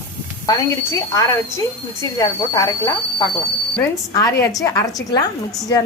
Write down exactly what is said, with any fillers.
வதங்கிடுச்சு. ஆற வச்சு மிக்ஸி ஜார் போட்டு அரைக்கலாம். பார்க்கலாம் ஃப்ரெண்ட்ஸ். ஆறியாச்சு, அரைச்சிக்கலாம். Mixie jar